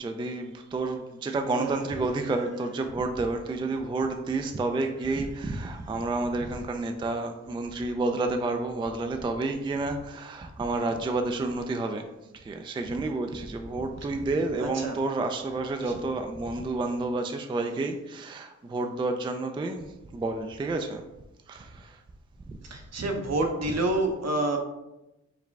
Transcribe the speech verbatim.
যদি তোর যেটা গণতান্ত্রিক অধিকার, তোর যে ভোট দেওয়ার, তুই যদি ভোট দিস তবে গিয়েই আমরা আমাদের এখানকার নেতা মন্ত্রী বদলাতে পারবো, বদলালে তবেই গিয়ে না আমার রাজ্য বা দেশের উন্নতি হবে। ঠিক আছে, সেই জন্যই বলছি যে ভোট তুই দে, এবং তোর আশেপাশে যত বন্ধু বান্ধব আছে সবাইকেই ভোট দেওয়ার জন্য তুই বল। ঠিক আছে, সে ভোট দিলেও